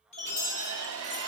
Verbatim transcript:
(no speech)